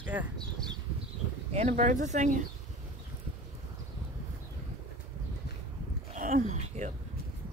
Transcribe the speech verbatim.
Yeah. And the birds are singing. Oh, yep.